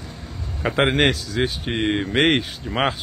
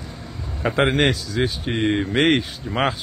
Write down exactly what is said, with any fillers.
Catarinenses, este mês de março